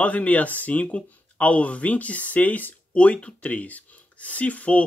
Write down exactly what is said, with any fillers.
nove seis cinco ao dois seis oito três. Se for